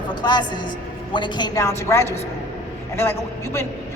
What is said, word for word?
for classes when it came down to graduate school. And they're like, oh, you've been